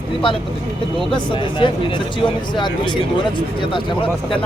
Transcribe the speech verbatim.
पालकमंत्री हे दोघंच सदस्य सचिव आणि अध्यक्ष दोनच असल्यामुळे त्यांना